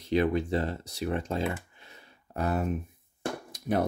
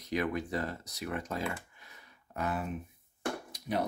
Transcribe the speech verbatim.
here with the cigarette lighter. Um, now